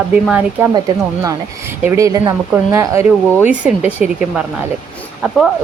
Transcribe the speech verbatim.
അഭിമാനിക്കാൻ പറ്റുന്ന ഒന്നാണ്. എവിടെയെങ്കിലും നമുക്കൊന്ന് ഒരു വോയിസ് ഉണ്ട് ശരിക്കും പറഞ്ഞാൽ. അപ്പോൾ